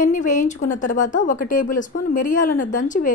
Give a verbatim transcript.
ఇవన్నీ వేయించుకున్న తర్వాత ఒక టేబుల్ స్పూన్ మిరియాలను దంచి